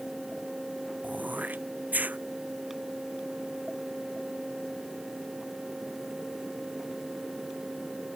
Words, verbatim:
(no speech)